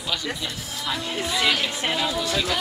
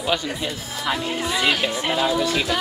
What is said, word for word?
It wasn't his time, he was either when I was even